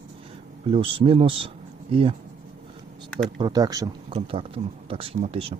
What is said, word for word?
плюс-мінус і Protection контакту, ну, так схематично